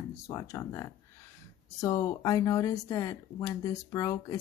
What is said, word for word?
swatch on that. So I noticed that when this broke, it